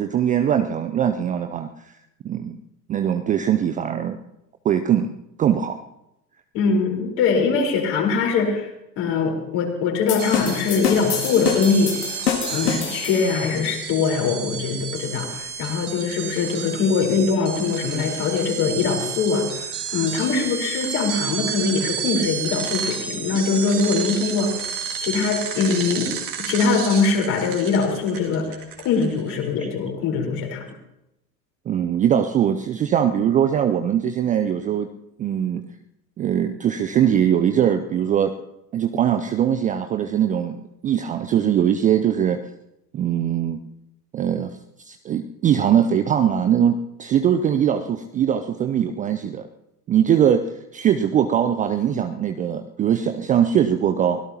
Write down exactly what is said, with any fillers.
中间乱停乱停药的话，嗯，那种对身体反而会更更不好。嗯，对，因为血糖它是，呃，我我知道它好像是胰岛素的分泌，嗯，缺呀还是多呀，我我觉得不知道。然后就是是不是就是通过运动啊，通过什么来调节这个胰岛素啊？嗯，他们是不是吃降糖的，可能也是控制这个胰岛素水平？那就是说，如果能通过其他嗯其他的方式把这个胰岛素这个控制住，是不是也就控制住血糖？嗯，胰岛素就像比如说像我们这现在有时候嗯呃就是身体有一阵儿，比如说就光想吃东西啊，或者是那种异常，就是有一些就是嗯呃异常的肥胖啊那种，其实都是跟胰岛素胰岛素分泌有关系的。你这个血脂过高的话，它影响那个，比如像像血脂过高，